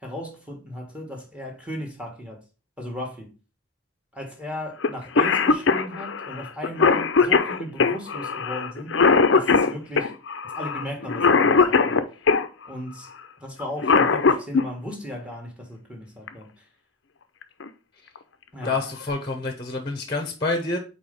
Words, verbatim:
herausgefunden hatte, dass er Königshaki hat, also Ruffy. Als er nach Ace geschrien hat und auf einmal so viele bewusstlos geworden sind, dass es wirklich, dass alle gemerkt haben, dass er Königshaki hat. Und das war auch so eine Szene, man wusste ja gar nicht, dass er Königshaki hat. Ja. Da hast du vollkommen recht, also da bin ich ganz bei dir.